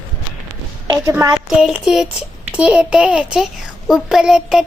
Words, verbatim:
এই যে মা তেল দিয়ে দিয়েছে উপরে একটা